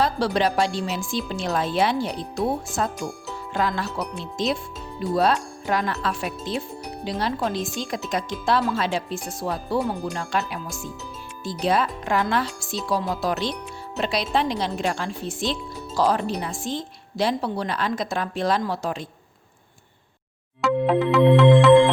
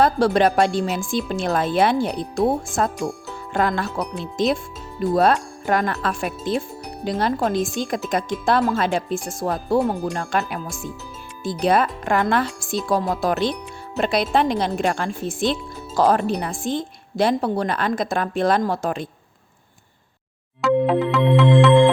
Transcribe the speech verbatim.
beberapa dimensi penilaian yaitu satu. Ranah kognitif, dua. Ranah afektif dengan kondisi ketika kita menghadapi sesuatu menggunakan emosi. tiga. Ranah psikomotorik berkaitan dengan gerakan fisik, koordinasi, dan penggunaan keterampilan motorik.